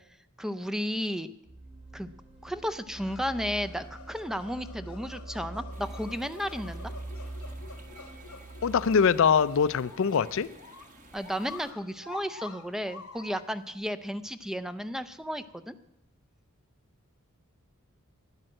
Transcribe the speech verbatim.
그 우리 그 캠퍼스 중간에 나 그 큰 나무 밑에 너무 좋지 않아? 나 거기 맨날 있는다. 어, 나 근데 왜 나 너 잘못 본 거 같지? 아니, 나 맨날 거기 숨어 있어서 그래. 거기 약간 뒤에 벤치 뒤에 나 맨날 숨어 있거든.